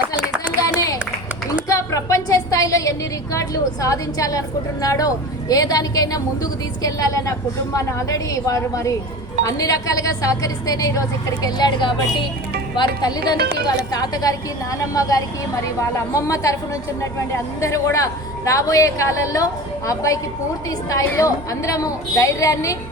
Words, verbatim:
అసలు నిజంగానే ఇంకా ప్రపంచ స్థాయిలో ఎన్ని రికార్డులు సాధించాలనుకుంటున్నాడో, ఏ దానికైనా ముందుకు తీసుకెళ్లాలని ఆ కుటుంబాన్ని ఆల్రెడీ వారు మరి అన్ని రకాలుగా సహకరిస్తేనే ఈరోజు ఇక్కడికి వెళ్ళాడు. కాబట్టి వారి తల్లిదండ్రులకి, వాళ్ళ తాతగారికి, నానమ్మ గారికి, మరి వాళ్ళ అమ్మమ్మ తరఫు నుంచి ఉన్నటువంటి అందరూ కూడా రాబోయే కాలంలో ఆ అబ్బాయికి పూర్తి స్థాయిలో అందరము ధైర్యాన్ని